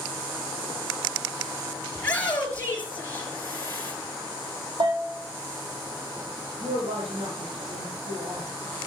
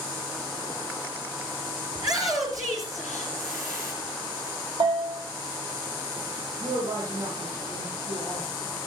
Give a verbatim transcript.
Oh, Jesus! You're large enough.